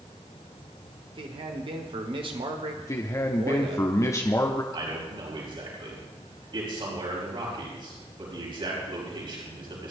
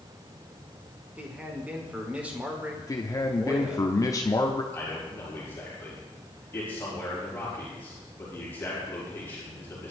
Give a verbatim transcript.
If it hadn't been for Miss Margaret... If it hadn't been for Miss Margaret... I don't know exactly. It's somewhere in the Rockies, but the exact location is a mystery.